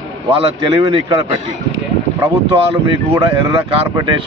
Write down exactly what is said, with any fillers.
వాళ్ళ తెలివిని ఇక్కడ పెట్టి ప్రభుత్వాలు మీకు కూడా ఎర్ర కార్పెట్